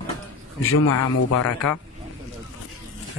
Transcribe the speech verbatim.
جمعة مباركة.